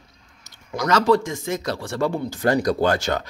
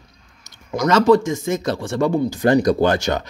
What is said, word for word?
Unapoteseka kwa sababu mtu fulani kakuacha,